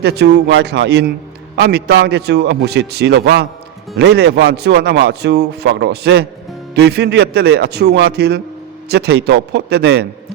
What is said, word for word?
te chu ngai thla in ami tang te chu a musit silova leile van chuan ama chu fakro se tuifin riat te le a chunga thil che thei to phot te nen